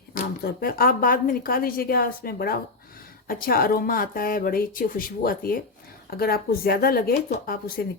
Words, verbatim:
आमतौर पर। आप बाद में निकाल लीजिएगा, इसमें बड़ा अच्छा अरोमा आता है, बड़ी अच्छी खुशबू आती है। अगर आपको ज़्यादा लगे तो आप उसे